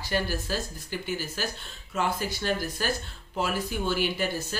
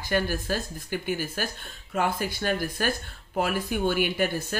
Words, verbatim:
action research, descriptive research, cross-sectional research, policy-oriented research,